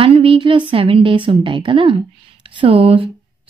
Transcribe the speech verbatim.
One వీక్లో seven days ఉంటాయి కదా. సో